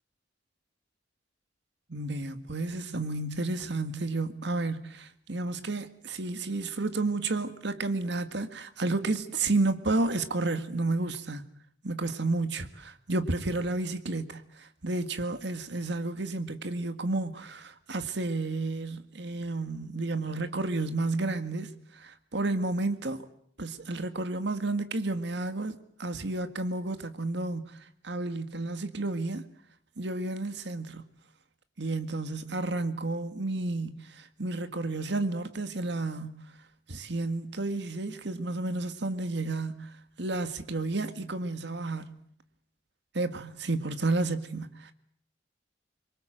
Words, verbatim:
Vea, pues está muy interesante. Yo, a ver, digamos que sí, sí disfruto mucho la caminata. Algo que sí no puedo es correr, no me gusta, me cuesta mucho. Yo prefiero la bicicleta. De hecho, es, es algo que siempre he querido como hacer, eh, digamos, recorridos más grandes. Por el momento, pues el recorrido más grande que yo me hago es- ha sido acá en Bogotá cuando habilitan la ciclovía. Yo vivo en el centro. Y entonces arrancó mi, mi recorrido hacia el norte, hacia la ciento dieciséis, que es más o menos hasta donde llega la ciclovía y comienza a bajar. Epa, sí, por toda la séptima.